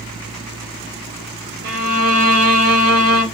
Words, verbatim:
(no speech)